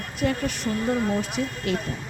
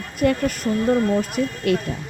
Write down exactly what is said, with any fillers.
যে একটা সুন্দর মসজিদ এইটা।